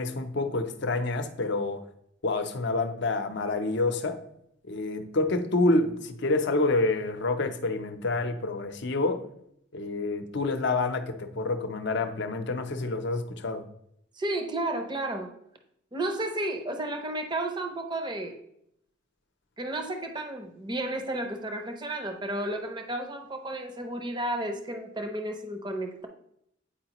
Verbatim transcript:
es un poco extrañas, pero wow, es una banda maravillosa. Eh, creo que Tool, si quieres algo de rock experimental y progresivo, eh, Tool es la banda que te puedo recomendar ampliamente. No sé si los has escuchado. Sí, claro, claro. No sé si, o sea, lo que me causa un poco de, que no sé qué tan bien está lo que estoy reflexionando, pero lo que me causa un poco de inseguridad es que termine sin conectar.